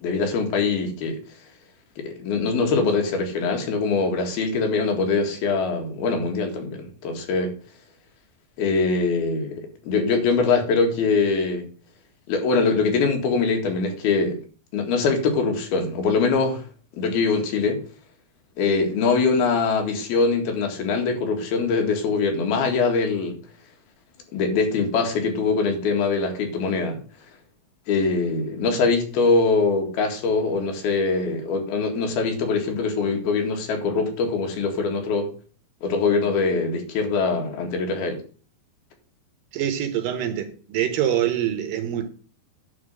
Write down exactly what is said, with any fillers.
debiera ser un país que, que no, no no solo potencia regional, sino como Brasil, que también es una potencia, bueno, mundial también. Entonces, eh, yo, yo, yo en verdad espero que... lo- Bueno, lo, lo que tiene un poco Milei también es que no, no se ha visto corrupción, o por lo menos yo que vivo en Chile, eh, no había una visión internacional de corrupción de, de su gobierno, más allá del, de, de este impasse que tuvo con el tema de las criptomonedas. Eh, no se ha visto casos o no se, o no, no se ha visto, por ejemplo, que su gobierno sea corrupto como si lo fueron otros otros gobiernos de, de izquierda anteriores a él. Sí, sí, totalmente. De hecho, él es muy